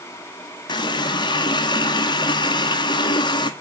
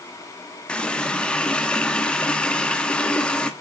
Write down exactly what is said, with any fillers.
(no speech)